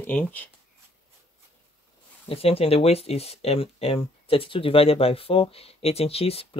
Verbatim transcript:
inch. The same thing, the waist is um um thirty-two divided by four, eight inches plus